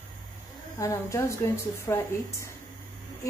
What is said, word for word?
and I'm just going to fry it.